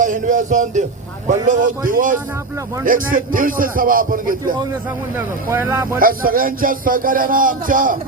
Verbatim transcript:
हिंडव्याचा बल्लभाऊ दिवस एकशे दीडशे सभा आपण घेतल्या. सगळ्यांच्या सहकार्यानं आमच्या